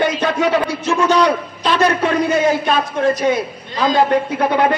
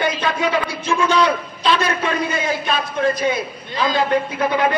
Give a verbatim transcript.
এই জাতীয়তাবাদী যুবদল তাদের কর্মীরা এই কাজ করেছে। আমরা ব্যক্তিগতভাবে